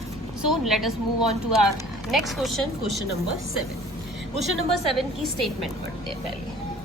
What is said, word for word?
So let us move on to our next question, question number seven. Question number seven की statement पढ़ते हैं पहले.